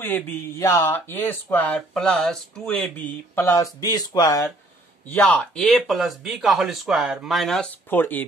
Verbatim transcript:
A B या ए square plus two A B plus B square या ए plus B का whole square minus four A B.